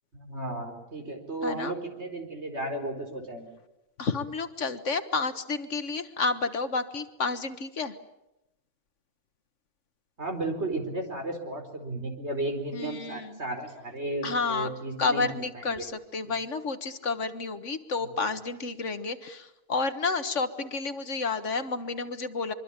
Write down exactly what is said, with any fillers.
हाँ ठीक है, तो है हम ना। लोग कितने दिन के लिए जा रहे हैं वो तो सोचा है। हम लोग चलते हैं पांच दिन के लिए, आप बताओ, बाकी पांच दिन ठीक है? हाँ बिल्कुल, इतने सारे स्पॉट्स है घूमने के लिए, अब एक दिन में हम सा, हम्म। सारा सारे हाँ, चीज तो नहीं कवर घूम नहीं कर पाएंगे। सकते वही ना, वो चीज कवर नहीं होगी, तो पांच दिन ठीक रहेंगे। और ना शॉपिंग के लिए मुझे याद आया, मम्मी ने मुझे बोला